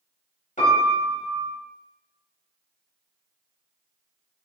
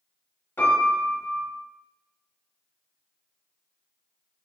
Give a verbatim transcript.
(no speech)